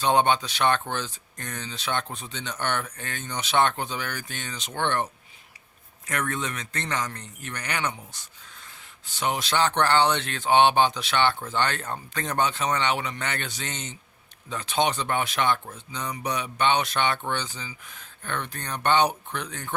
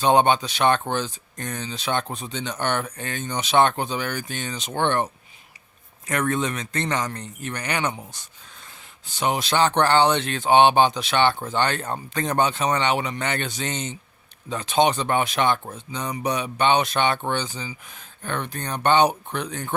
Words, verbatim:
It's all about the chakras and the chakras within the earth, and you know, chakras of everything in this world. Every living thing, I mean, even animals. So chakraology is all about the chakras. I, I'm thinking about coming out with a magazine that talks about chakras. Nothing but about chakras and everything about in